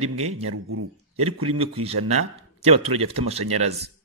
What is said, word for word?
rimwe Nyaruguru yari kuri rimwe ku ijana by'abaturage bafite amashanyarazi.